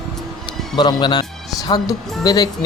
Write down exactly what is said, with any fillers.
Borom nga na sagduk berek